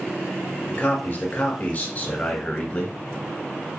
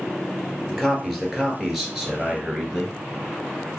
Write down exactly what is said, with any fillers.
"The copies, the copies," said I hurriedly.